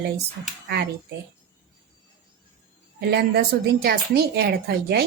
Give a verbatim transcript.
લઈશું આ રીતે, એટલે અંદર સુધી ચાસણી એડ થઈ જાય.